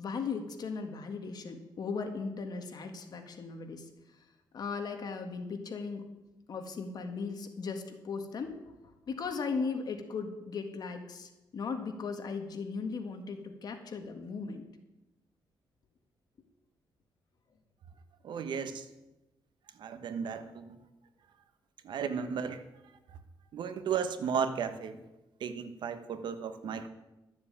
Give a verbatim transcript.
value external validation over internal satisfaction nowadays. Uh, like I have been picturing of simple meals just to post them because I knew it could get likes, not because I genuinely wanted to capture the moment. Oh, yes, I've done that too. I remember going to a small cafe, taking five photos of my